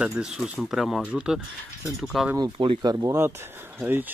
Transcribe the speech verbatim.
de sus nu prea mă ajută, pentru că avem un policarbonat aici